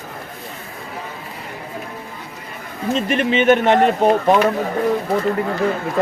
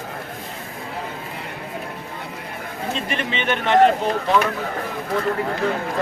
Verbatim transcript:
ഇനി ഇതിലും മീതൊരു നല്ലൊരു പൗരം ബോട്ട് കൊണ്ട്